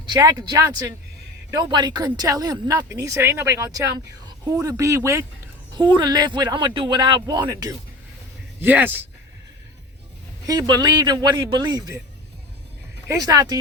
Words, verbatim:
Jack Johnson, nobody couldn't tell him nothing. He said, ain't nobody gonna tell him who to be with, who to live with. I'm gonna do what I want to do. Yes, he believed in what he believed in. It's not the